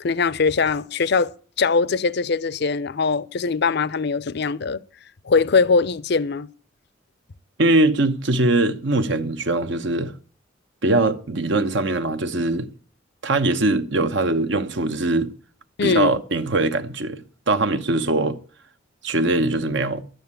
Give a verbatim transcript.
可能像学校学校教这些这些这些，然后就是你爸妈他们有什么样的回馈或意见吗？因为就这些目前学长就是比较理论上面的嘛，就是它也是有它的用处，只是比较嗯隐晦的感觉。但他们也就是说，学这些就是没有